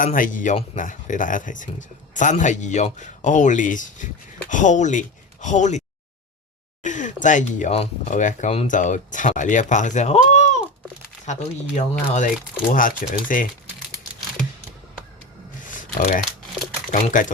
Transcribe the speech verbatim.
真係易用嗱，俾大家睇清楚，真係易用 ，Holy Holy Holy， 真係易用。好嘅，咁就插埋呢一包先。哦，插到易用啊！我哋估下獎先。好嘅，咁繼續。